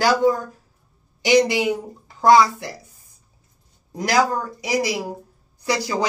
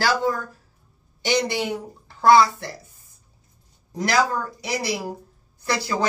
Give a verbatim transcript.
never ending process, never ending situation.